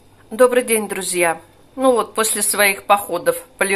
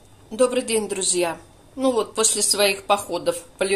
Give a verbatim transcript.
Добрый день, друзья! Ну вот, после своих походов по